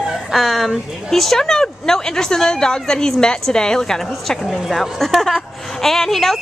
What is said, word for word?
Um, he's shown no no interest in the dogs that he's met today. Look at him, he's checking things out. And he knows